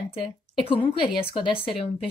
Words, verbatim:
e comunque riesco ad essere un pesce